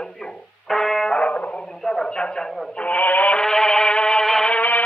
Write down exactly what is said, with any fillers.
più. Alla profondità la giaccia non più.